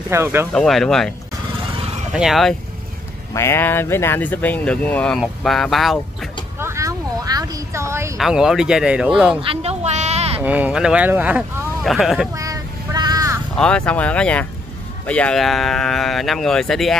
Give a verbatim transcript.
Theo được đúng rồi, đúng rồi. Cả nhà ơi, mẹ với Nam đi shopping được một bao. Có áo ngủ, áo đi chơi. Áo ngủ, áo đi chơi đầy đủ ừ, luôn. Anh đó qua. Ừ, anh đó qua luôn hả? Ờ, trời ơi. Qua bra. Ồ, xong rồi cả nhà. Bây giờ à, năm người sẽ đi ăn.